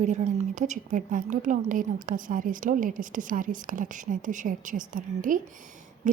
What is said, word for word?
వీడియోలో నేను మీతో చిక్పేట్ బెంగళూరులో ఉండే నవకా శారీస్లో లేటెస్ట్ శారీస్ కలెక్షన్ అయితే షేర్ చేస్తానండి.